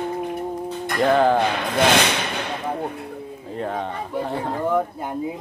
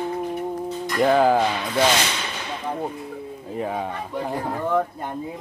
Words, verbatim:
Ya, udah. Iya. Buat nyanyi.